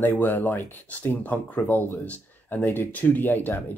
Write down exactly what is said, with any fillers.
They were like steampunk revolvers, and they did two d eight damage.